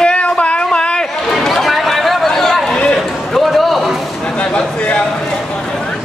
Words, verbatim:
เอาใหม่เอาใหม่เอาใหม่ใหม่ไม่ต้องไปดูดูดูใส่บัตรเสีย